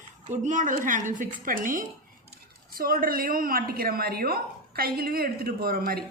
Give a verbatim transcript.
உட் model handle fix பண்ணி ஷோல்டர்லேயும் மாட்டிக்கிற மாதிரியும் கையிலையும் எடுத்துகிட்டு போகிற மாதிரி